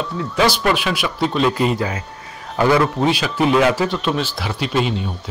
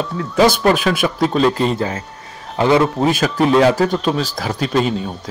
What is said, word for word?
अपनी दस परसेंट शक्ति को लेके ही जाए। अगर वो पूरी शक्ति ले आते तो तुम इस धरती पे ही नहीं होते।